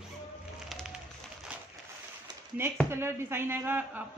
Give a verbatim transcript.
next colour design आएगा आपका